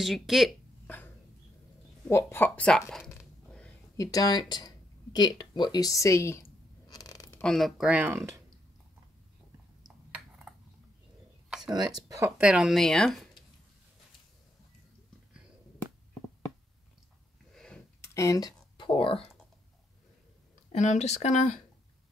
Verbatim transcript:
You get what pops up. You don't get what you see on the ground. So let's pop that on there. And pour. And I'm just gonna